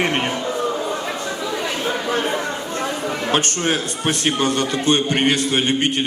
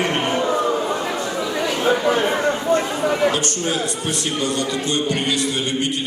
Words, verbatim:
Большое спасибо за такое приветствие любителей.